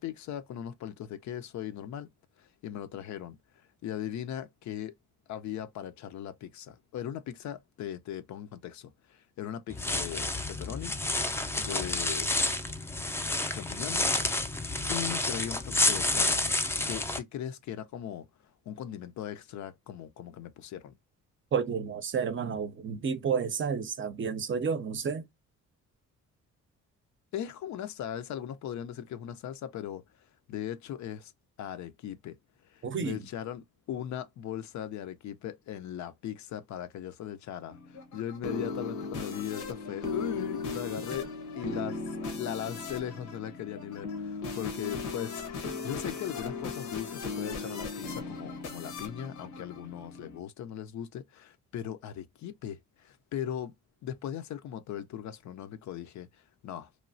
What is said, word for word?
pizza con unos palitos de queso y normal. Y me lo trajeron. Y adivina qué había para echarle a la pizza. Era una pizza, te, te pongo en contexto. Era una pizza de pepperoni, de champiñón y traía un toque de sal. ¿Qué, qué crees que era como un condimento extra como, como que me pusieron? Oye, no sé, hermano, un tipo de salsa, pienso yo, no sé. Es como una salsa, algunos podrían decir que es una salsa, pero de hecho es arequipe. Le Uy, echaron una bolsa de arequipe en la pizza para que yo se le echara. Yo inmediatamente cuando vi esto fue, uy, la agarré y las, la lancé lejos, no la quería ni ver. Porque pues yo sé que algunas cosas dulces se pueden echar a la pizza como, como la piña, aunque a algunos les guste o no les guste, pero arequipe. Pero después de hacer como todo el tour gastronómico dije, no.